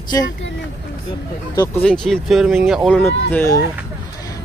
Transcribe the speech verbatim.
to'qqizinchi yil to'rt mingga olinibdi.